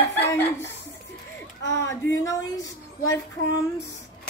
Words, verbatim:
Friends, uh, do you know these life crumbs?